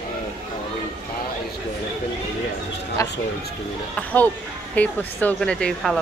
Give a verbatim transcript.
I mean, parties going, everything, yeah, just households doing it. I hope people are still going to do Halloween.